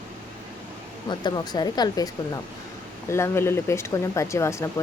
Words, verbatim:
మొత్తం ఒకసారి కలిపేసుకుందాం. అల్లం వెల్లుల్లి పేస్ట్ కొంచెం పచ్చి వాసన